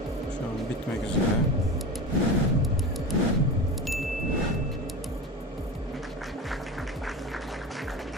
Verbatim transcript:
Şu an bitmek üzere.